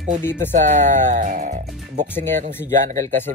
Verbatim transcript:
po dito sa boxing air kong si John Rel kasi